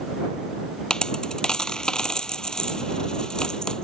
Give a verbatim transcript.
(no speech)